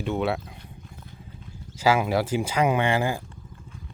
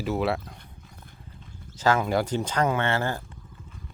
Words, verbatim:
ดูละช่างเดี๋ยวทีมช่างมานะ